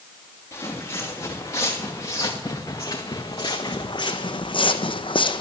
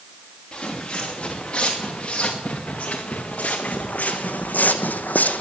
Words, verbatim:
(no speech)